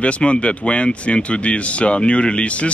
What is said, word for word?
investment that went into these uh, new releases